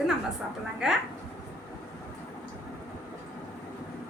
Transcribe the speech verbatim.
நம்ம சாப்பிடலாங்க.